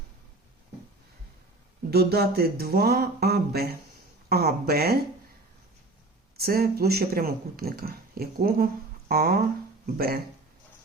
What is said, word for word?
додати два А Б. А Б – це площа прямокутника. Якого? А Б.